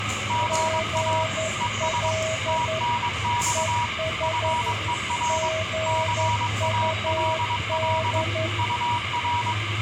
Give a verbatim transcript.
(no speech)